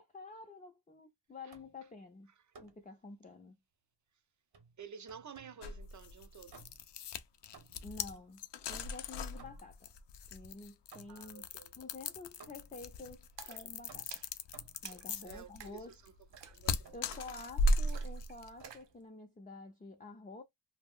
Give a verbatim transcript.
caro, não, não vale muito a pena eu ficar comprando. Eles não comem arroz, então, de um todo? Não, eles gostam muito de batata. Eles têm duzentas receitas com batata. Mas arroz, é, arroz... Eu só acho, eu só acho aqui na minha cidade arroz